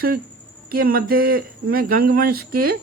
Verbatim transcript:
के मध्य में गंगवंश के